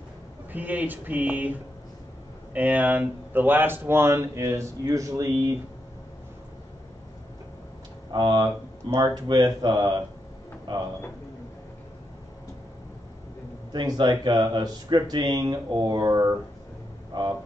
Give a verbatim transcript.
P H P, and the last one is usually uh, marked with uh, uh, things like uh, uh, scripting or uh,